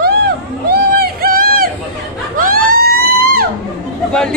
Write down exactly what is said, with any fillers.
Oh, oh my God! Oh!